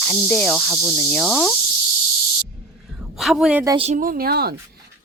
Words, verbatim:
안 돼요, 화분은요. 화분에다 심으면